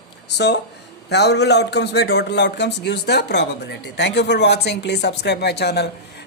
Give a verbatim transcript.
So favorable outcomes by total outcomes gives the probability. Thank you for watching. Please subscribe my channel.